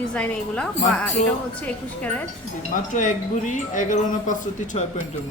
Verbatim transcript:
design এগুলা, এটা হচ্ছে একুশ ক্যারেট, মাত্র এক ভরি এগারো আনা পাঁচ রাতি ছয় পয়েন্টের